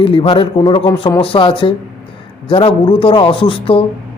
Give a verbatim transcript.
লিভারের কোনো রকম সমস্যা আছে, যারা গুরুতর অসুস্থ